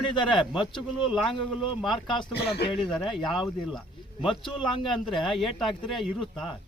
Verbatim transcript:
ಹೇಳಿದ್ದಾರೆ ಮಚ್ಚುಗಳು ಲಾಂಗಗಳು ಮಾರ್ಕಾಸ್ತುಗಳು ಅಂತ ಹೇಳಿದ್ದಾರೆ. ಯಾವುದಿಲ್ಲ. ಮಚ್ಚು ಲಾಂಗ ಅಂದರೆ ಏಟಾಗ್ತಾರೆ ಇರುತ್ತಾ?